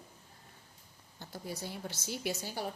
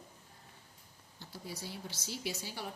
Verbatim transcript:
atau biasanya bersih. Biasanya kalau